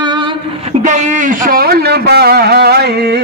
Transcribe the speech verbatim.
गई shown by